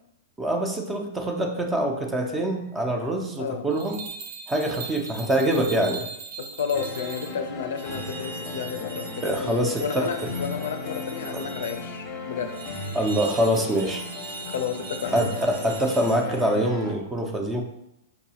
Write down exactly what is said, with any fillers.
آه، بس أنت ممكن تاخد لك قطعة أو قطعتين على الرز آه. وتاكلهم، حاجة خفيفة هتعجبك يعني. طب خلاص يعني انت تعزمني على عشان نتفق بس دي عشان اعمل كده. آه، خلاص وانا اتفق. وانا وانا وانا في مرة تانية هعزمك على عيش بجد. الله، خلاص ماشي. خلاص اتفقنا. هت- هتفق معاك كده على يوم يكونوا فاضيين.